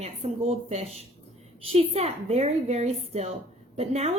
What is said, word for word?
Handsome goldfish. She sat very, very still, but now